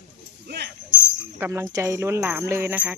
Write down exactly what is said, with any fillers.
กำลังใจล้นหลามเลยนะคะ